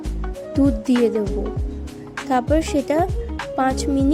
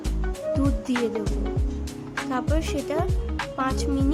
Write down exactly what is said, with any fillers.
দুধ দিয়ে দেবো। তারপর সেটা পাঁচ মিনিট